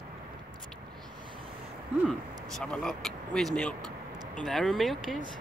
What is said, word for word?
Hmm, let's have a look. Where's milk? There a milk is?